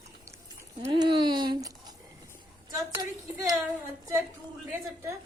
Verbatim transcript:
হুম চচ্চড়ি খিদে হচ্ছে একটু উল্টে চারটা